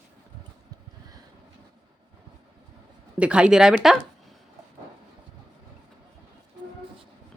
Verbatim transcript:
दिखाई दे रहा है बेटा?